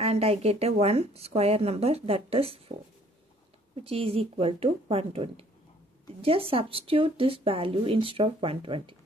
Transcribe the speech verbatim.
and I get a one square number, that is four, which is equal to one hundred twenty. Just substitute this value instead of one hundred twenty.